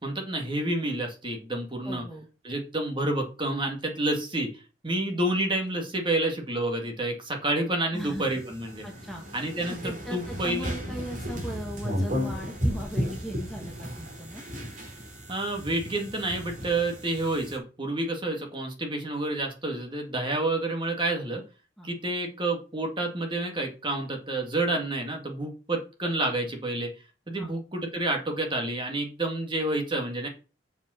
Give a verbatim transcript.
म्हणतात ना heavy meal असते एकदम पूर्ण हो, हो. म्हणजे एकदम भरभक्कम आणि त्यात लस्सी. मी दोन्ही टाईम लस्सी प्यायला शिकलो बघा तिथं. एक सकाळी पण आणि दुपारी पण म्हणजे अच्छा. आणि मग त्यानंतर त्याच्या तूप पहिली त्याच्यामुळे काही असं व वजन वाढ किंवा वेट गेन झालं का तुमचं मग? अ, वेट गेन तर नाही बट अ, ते हे व्हायचं पूर्वी कसं व्हायचं कॉन्स्टिपेशन वगैरे जास्त व्हायचं. ते दह्या वगैरेमुळे काय झालं, हां. की ते एक अ, पोटामध्ये नाही का एक काय म्हणतात अ, जड अन्न आहे ना, तर भूक पटकन लागायची पहिले. तर ती हां. भूक कुठेतरी आटोक्यात आली आणि एकदम जे व्हायचं म्हणजे नाही